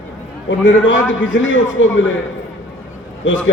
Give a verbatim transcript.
और निर्बाध बिजली उसको मिले तो उसके